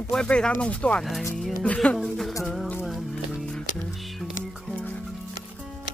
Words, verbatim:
不会被他弄断了。